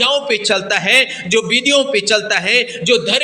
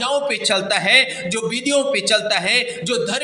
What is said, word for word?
पे चलता है, जो विधियों पे चलता है, जो धर्म